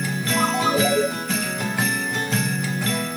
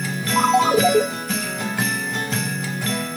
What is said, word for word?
(no speech)